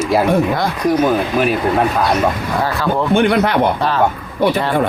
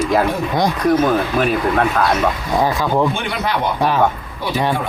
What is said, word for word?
อย่างคือมือมือนี่เป็นวันพระอันบอกอ่าครับผมมือนี่วันพระบอกอ่าโอ้จะเท่าไหร่